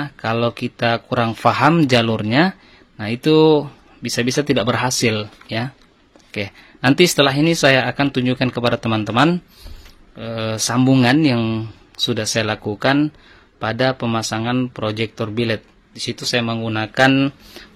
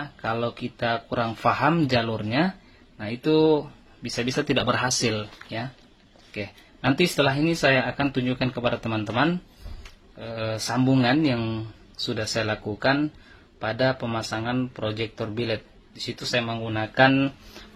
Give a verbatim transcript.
kalau kita kurang paham jalurnya, nah itu bisa-bisa tidak berhasil ya. Oke, nanti setelah ini saya akan tunjukkan kepada teman-teman eh, sambungan yang sudah saya lakukan pada pemasangan proyektor biled. Di situ saya menggunakan